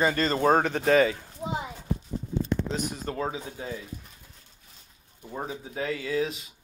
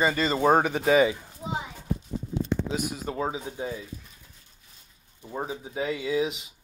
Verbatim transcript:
We're going to do the word of the day. What? This is the word of the day. The word of the day is